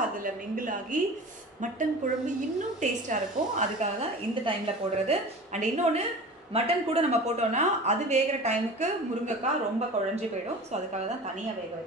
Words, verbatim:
அதில் மிங்கிள் ஆகி மட்டன் குழம்பு இன்னும் டேஸ்ட்டாக இருக்கும். அதுக்காக தான் இந்த டைமில் போடுறது. அண்ட் இன்னொன்று, மட்டன் கூட நம்ம போட்டோம்னா அது வேகிற டைமுக்கு முருங்கைக்காய் ரொம்ப குழஞ்சி போயிடும். ஸோ அதுக்காக தான் தனியாக வேக வைக்கிறோம்.